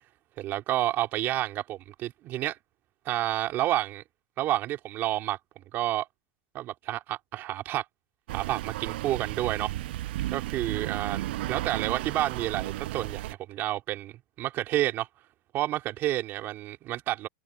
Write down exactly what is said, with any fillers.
เสร็จแล้วก็เอาไปย่างครับผมทีทีเนี้ยอ่าระหว่างระหว่างที่ผมรอหมักผมก็ก็แบบจะหาหาผักหาผักมากินคู่กันด้วยเนาะก็คืออ่าแล้วแต่เลยว่าที่บ้านมีอะไรถ้าส่วนใหญ่เนี่ยผมจะเอาเป็นมะเขือเทศเนาะเพราะว่ามะเขือเทศเนี่ยมันมันตัดรส